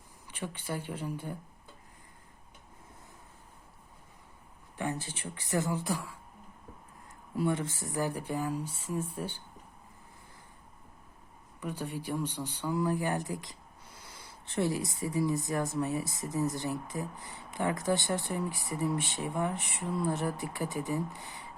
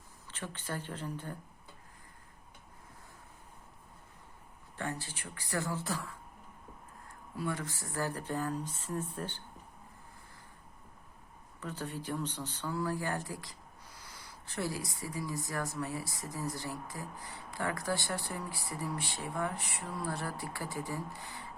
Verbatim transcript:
Çok güzel göründü. Bence çok güzel oldu. Umarım sizler de beğenmişsinizdir. Burada videomuzun sonuna geldik. Şöyle istediğiniz yazmayı, istediğiniz renkte. Arkadaşlar söylemek istediğim bir şey var. Şunlara dikkat edin.